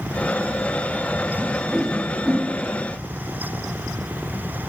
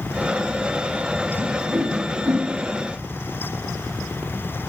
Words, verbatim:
(no speech)